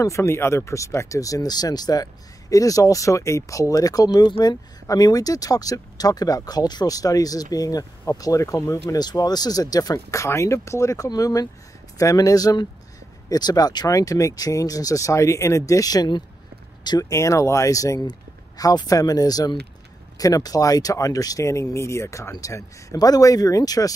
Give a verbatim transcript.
from the other perspectives in the sense that it is also a political movement. I mean, we did talk to, talk about cultural studies as being a, a political movement as well. This is a different kind of political movement, feminism. It's about trying to make change in society in addition to analyzing how feminism can apply to understanding media content. And by the way, if you're interested